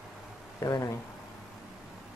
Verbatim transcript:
จะไปไหน